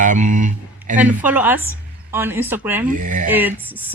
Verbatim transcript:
Um, and, and follow us on Instagram. Yeah. It's